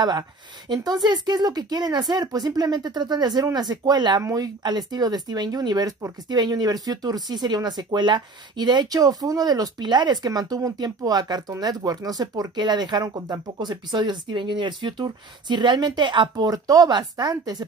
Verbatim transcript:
Entonces, ¿qué es lo que quieren hacer? Pues simplemente tratan de hacer una secuela muy al estilo de Steven Universe, porque Steven Universe Future sí sería una secuela, y de hecho fue uno de los pilares que mantuvo un tiempo a Cartoon Network. No sé por qué la dejaron con tan pocos episodios de Steven Universe Future, si realmente aportó bastante ese